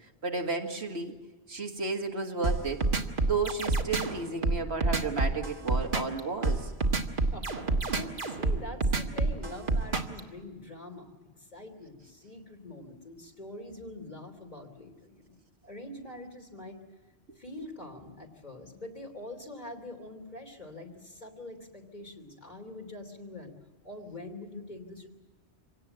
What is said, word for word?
But eventually, she says it was worth it, though she's still teasing me about how dramatic it all all was. See, that's the thing. Love marriages bring drama, excitement, secret moments, and stories you'll laugh about later. You know, arranged marriages might feel calm at first, but they also have their own pressure, like the subtle expectations. Are you adjusting well, or when will you take this?